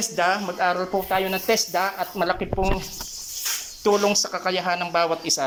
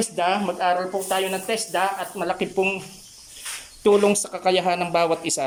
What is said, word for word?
TESDA, mag-aral po tayo ng TESDA at malaki pong tulong sa kakayahan ng bawat isa.